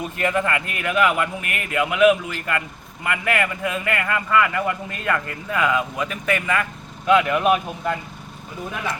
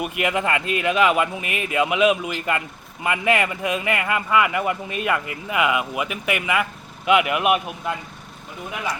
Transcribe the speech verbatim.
ดูเคลียร์สถานที่แล้วก็วันพรุ่งนี้เดี๋ยวมาเริ่มลุยกันมันแน่บันเทิงแน่ห้ามพลาดนะวันพรุ่งนี้อยากเห็นหัวเต็มๆนะก็เดี๋ยวรอชมกันมาดูด้านหลัง